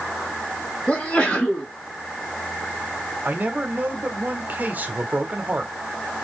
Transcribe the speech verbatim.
I never know but one case of a broken heart.